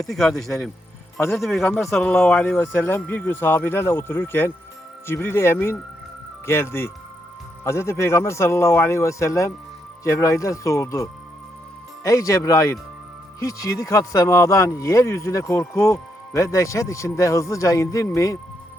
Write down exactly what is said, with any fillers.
Kardeşlerim, Hazreti Peygamber sallallahu aleyhi ve sellem bir gün sahabelerle otururken Cibril-i Emin geldi. Hazreti Peygamber sallallahu aleyhi ve sellem Cebrail'den sordu. Ey Cebrail, hiç yedi kat semadan yeryüzüne korku ve dehşet içinde hızlıca indin mi?